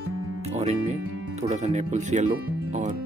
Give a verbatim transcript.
orange में थोड़ा सा नेपल्स येलो और